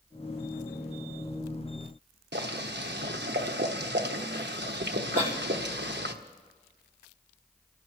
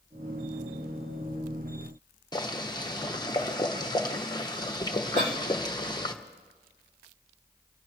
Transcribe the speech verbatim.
(no speech)